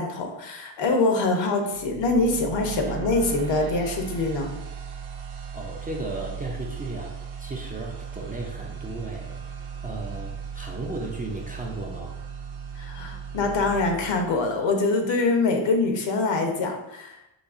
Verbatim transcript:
同。哎，我很好奇，那你喜欢什么类型的电视剧呢？哦，这个电视剧呀，其实种类很多哎。呃，韩国的剧你看过吗？那当然看过了，我觉得对于每个女生来讲，